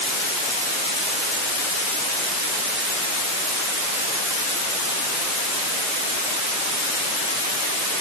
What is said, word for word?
(no speech)